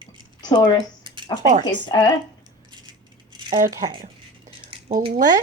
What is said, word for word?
Taurus. I think it's Earth. Okay. Well, let